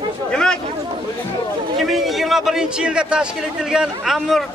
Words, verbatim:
Demak, ikki ming yigirma birinchi yilda tashkil etilgan Amur